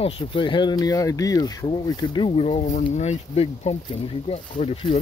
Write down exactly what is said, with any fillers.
If they had any ideas for what we could do with all of our nice big pumpkins. We've got quite a few.